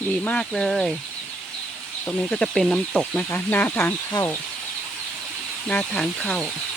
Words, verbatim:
ดีมากเลยตรงนี้ก็จะเป็นน้ำตกนะคะหน้าทางเข้าหน้าทางเข้า